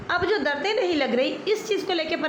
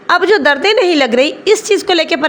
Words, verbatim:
अब जो दर्दें नहीं लग रही, इस चीज़ को लेके